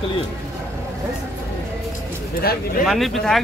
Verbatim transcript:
माननीय विधायक